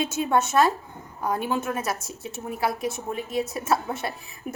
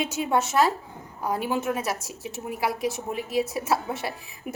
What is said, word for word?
জেঠির বাসায় নিমন্ত্রণে যাচ্ছি। জেঠিমণি কালকে এসে বলে গিয়েছে তার বাসায়